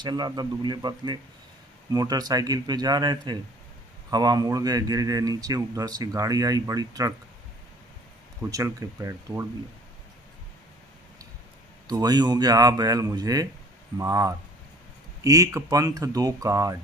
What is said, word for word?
चल रहा था, दुबले पतले मोटरसाइकिल पे जा रहे थे, हवा मुड़ गए, गिर गए नीचे। उधर से गाड़ी आई, बड़ी ट्रक, कुचल के पैर तोड़ दिया। तो वही हो गया, आ बैल मुझे मार। एक पंथ दो काज,